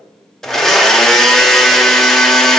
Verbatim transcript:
(no speech)